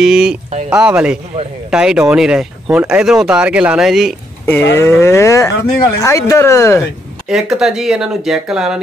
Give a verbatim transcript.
आ वाले टाइट हो नहीं रहे। हुण इधरों उतार के लाना है जी इधर। एक तो जी इन्हां नूं जैक लाना